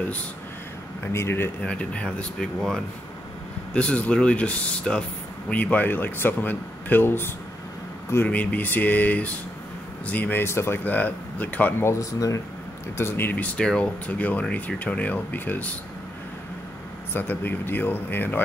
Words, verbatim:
because I needed it and I didn't have this big wad. This is literally just stuff when you buy like supplement pills, glutamine, B C A As, Z M A, stuff like that. The cotton balls that's in there, it doesn't need to be sterile to go underneath your toenail because it's not that big of a deal. And I